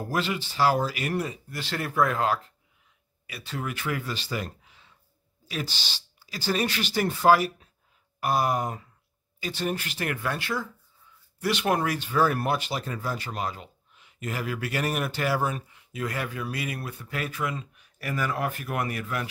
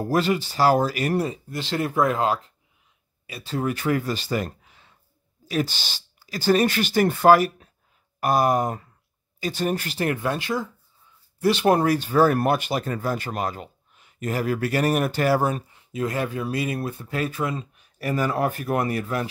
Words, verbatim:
Wizard's Tower in the city of Greyhawk to retrieve this thing. It's it's an interesting fight. Uh, it's an interesting adventure. This one reads very much like an adventure module. You have your beginning in a tavern, you have your meeting with the patron, and then off you go on the adventure.